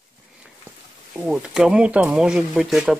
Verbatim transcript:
Вот, кому-то, может быть, это